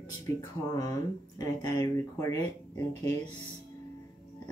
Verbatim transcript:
to be calm, and I thought I'd record it in case